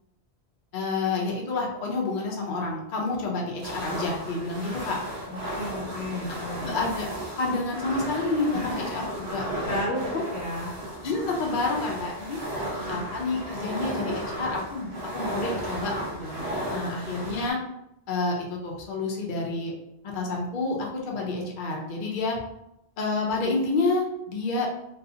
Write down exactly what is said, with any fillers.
Eee, ya itulah pokoknya hubungannya sama orang, kamu coba di H-R aja, dia bilang gitu, Kak. Oke oke, Nggak wah. ada pandangan sama sekali nih tentang H-R juga. Baru ya? Ini tetap baru kan, Kak, "Ini apa nih kerjanya jadi H-R?" Aku aku mau deh coba, aku bilang gitu. Nah akhirnya, eee, itu tuh solusi dari atasanku, aku coba di H-R. Jadi dia, eee, pada intinya dia